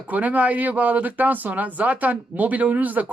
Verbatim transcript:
Konami I D'ye bağladıktan sonra zaten mobil oyununuzu da